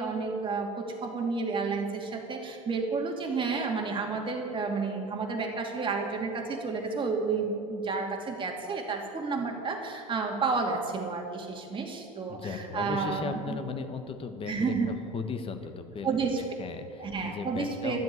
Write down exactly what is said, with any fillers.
অনেক আ খোঁজখবর নিয়ে এয়ারলাইন্সের সাথে বের করল যে হ্যাঁ, মানে আমাদের আ মানে আমাদের ব্যাগটা আসলে আরেকজনের কাছেই চলে গেছে। ওই ওই যার কাছে গেছে তার ফোন নাম্বারটা আ পাওয়া গেছিল আরকি শেষমেশ। তো যাক, আ অবশেষে আপনারা মানে অন্তত ব্যাগের একটা হদিস অন্তত বের হদিস হয়েছে। পে হ্যাঁ, হ্যাঁ, যে হদিস ব্যাগটা পেয়ে